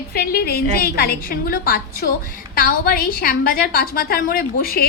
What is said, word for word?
Friendly রেঞ্জে এই কালেকশনগুলো পাচ্ছ, তাও আবার এই শ্যামবাজার পাঁচমাথার মোড়ে বসে।